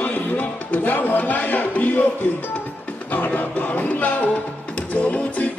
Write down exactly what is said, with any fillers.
kò dá wọn láyà bí òkè àràbà ńlá o tòun ti